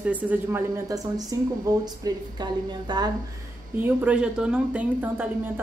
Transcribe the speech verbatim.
precisa de uma alimentação de cinco volts para ele ficar alimentado, e o projetor não tem tanta alimentação